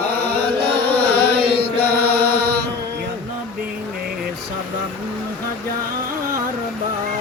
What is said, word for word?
alaika ya nabi salam hajar